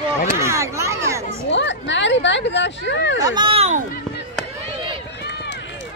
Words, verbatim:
Flag, Lions. What? Maddie, baby, that's yours. Come on.